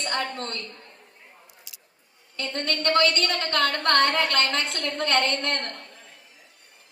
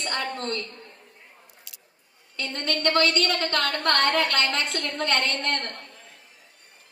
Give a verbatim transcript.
Adnoy. In the Ninda Moidi, like a card of Para, climax a little carrying them.